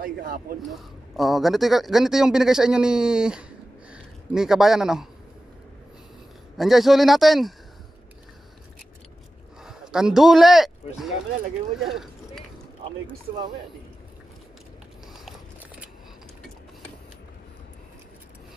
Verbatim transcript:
Ay kahapon, no? Oh, ganito ganito yung binigay sa inyo ni ni Kabayan, ano. Yan guys, huli natin. Kandule. First time na lagay mo diyan. Ah, may gusto mamaya.